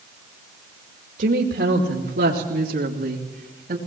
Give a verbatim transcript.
Jimmy Pendleton flushed miserably, and